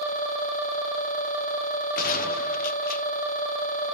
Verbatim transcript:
(no speech)